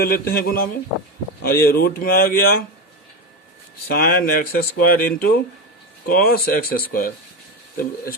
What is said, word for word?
लेते हैं गुना में, और ये रूट में आ गया sine x square into cos x square. तो